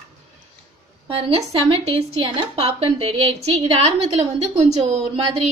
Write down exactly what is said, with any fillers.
பாருங்க செம டேஸ்டியான பாப்கார்ன் ரெடி ஆயிடுச்சு. இது ஆரம்பத்துல வந்து கொஞ்சம் ஒரு மாதிரி